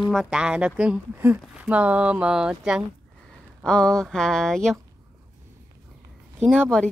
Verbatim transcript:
もたろくん、ももちゃん、おはよう。木登り